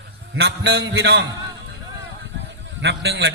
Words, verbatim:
นับหนึ่งพี่น้องนับหนึ่งเลย